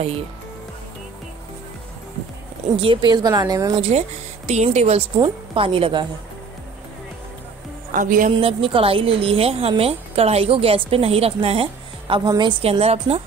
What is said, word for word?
चाहिए। ये पेस्ट बनाने में मुझे तीन टेबलस्पून पानी लगा है। अब ये हमने अपनी कढ़ाई ले ली है, हमें कढ़ाई को गैस पे नहीं रखना है। अब हमें इसके अंदर अपना